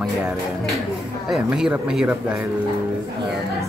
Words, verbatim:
mangyari yan. Ayan, mahirap mahirap dahil um,